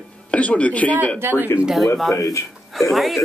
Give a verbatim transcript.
I just went to the K V E T freaking webpage. Why are you